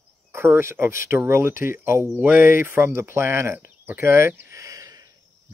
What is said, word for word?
curse of sterility away from the planet, okay?